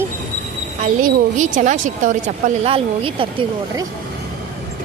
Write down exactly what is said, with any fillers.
ಅಲ್ಲಿ ಹೋಗಿ ಚೆನ್ನಾಗಿ ಸಿಗ್ತಾವ್ರಿ ಚಪ್ಪಲೆಲ್ಲ, ಅಲ್ಲಿ ಹೋಗಿ ತರ್ತೀವಿ ನೋಡ್ರಿ.